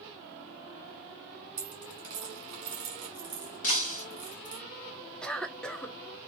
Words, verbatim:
(no speech)